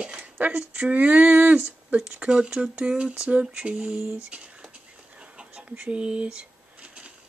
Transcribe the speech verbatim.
There's trees. Let's cut down some trees. Some trees.